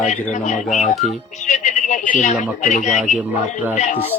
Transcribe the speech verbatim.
ಆಗಿರೋ ನಮಗಾಗಿ ಎಲ್ಲ ಮಕ್ಕಳಿಗಾಗಿ ಅಮ್ಮ ಪ್ರಾರ್ಥಿಸಿ